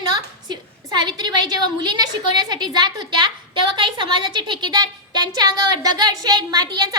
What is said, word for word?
सावित्रीबाई जेव्हा मुलींना शिकवण्यासाठी जात होत्या तेव्हा काही समाजाचे ठेकेदार त्यांच्या अंगावर दगड शेण माती यांचा